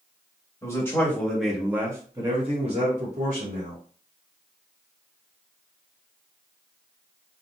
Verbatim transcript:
It was a trifle that made him laugh, but everything was out of proportion now.